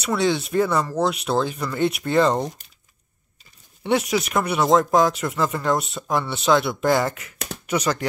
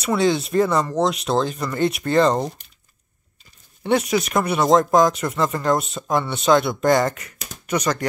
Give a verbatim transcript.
This one is Vietnam War Story from H B O. And this just comes in a white box with nothing else on the sides or back, just like the